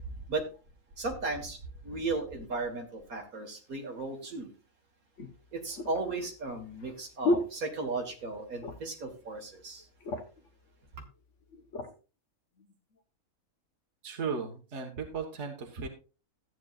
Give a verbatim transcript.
But sometimes real environmental factors play a role too. It's always a mix of psychological and physical forces. True, and people tend to feel